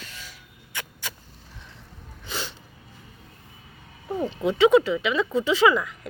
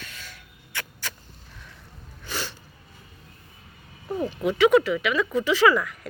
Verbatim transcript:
ও কুটু কুটু, এটা আমাদের কুটু সোনা।